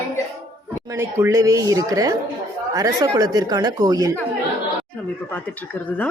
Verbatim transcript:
மனைக்குள்ளவே இருக்கிற அரச குலத்திற்கான கோயில் நம்ம இப்போ பார்த்துட்டு இருக்கிறது தான்